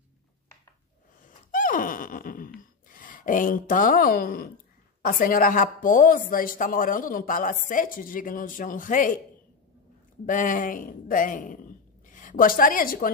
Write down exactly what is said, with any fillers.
Hum, então, a senhora Raposa está morando num palacete digno de um rei? Bem, bem. Gostaria de conhecer